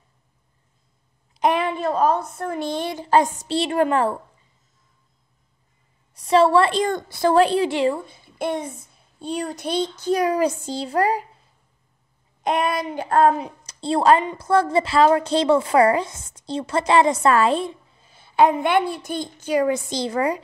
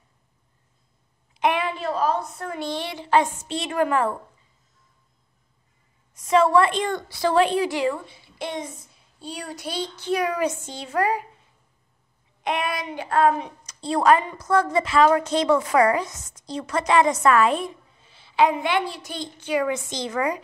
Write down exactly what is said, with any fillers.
And you'll also need a speed remote. So what you so what you do is you take your receiver and um, you unplug the power cable first. You put that aside, and then you take your receiver